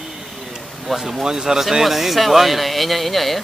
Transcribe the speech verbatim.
Buahnya. Semuanya saracenia ini buahnya. Enak-enak ya.